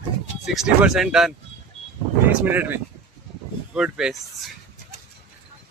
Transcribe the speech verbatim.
Sixty percent done बीस minute में, good pace.